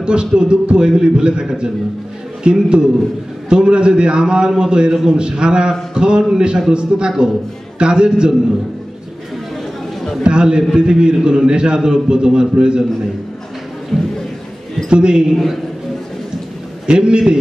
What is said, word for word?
কষ্ট দুঃখ এগুলি ভুলে থাকার জন্য। কিন্তু তোমরা যদি আমার মতো এরকম সারাক্ষণ নেশাগ্রস্ত থাকো কাজের জন্য, তাহলে পৃথিবীর কোনো নেশা দ্রব্য তোমার প্রয়োজন নেই। তুমি এমনিতেই